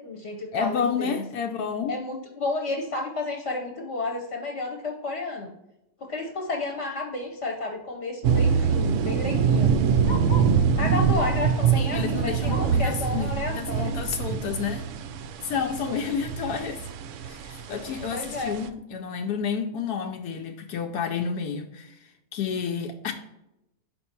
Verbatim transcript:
O jeito que É falam bom, né? inglês. É É bom. muito bom e eles sabem fazer uma história muito boa, às vezes até melhor do que o coreano. Porque eles conseguem amarrar bem a história, sabe? Começo, meio e fim, bem direitinho. As atuais, elas estão bem Sim, eles assim, não mas tem deixam umas que muitas, são muitas aleatórias. pontas soltas, né? São, são bem aleatórias. Eu, ti- eu Pois assisti é. um, eu não lembro nem o nome dele, porque eu parei no meio. Que